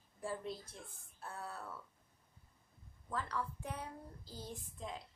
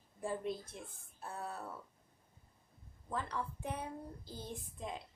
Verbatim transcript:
the rages. Uh, one of them is that